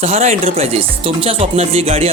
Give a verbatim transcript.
सहारा enterprises, तुमच्या स्वप्नातली गाडी